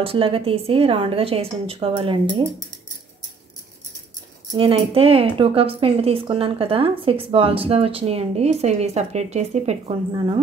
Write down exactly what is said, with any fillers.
Balls లాగా తీసి రౌండ్గా చేసి ఉంచుకోవాలండి. నేనైతే టూ కప్స్ పిండి తీసుకున్నాను కదా, సిక్స్ బాల్స్లో వచ్చినాయండి. సో ఇవి సపరేట్ చేసి పెట్టుకుంటున్నాను.